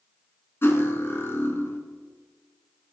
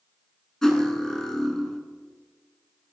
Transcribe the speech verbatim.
(no speech)